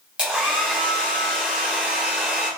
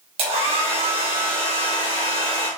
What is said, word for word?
(no speech)